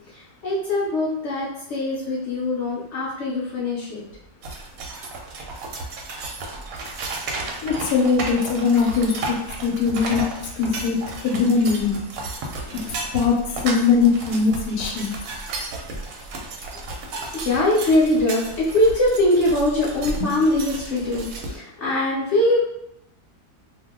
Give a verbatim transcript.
It's a book that stays with you long after you finish it. It's a way it's one of those books that you will visit regularly. It sparks so many conversations. Yeah, it really does. It makes you think about your own family history too. And we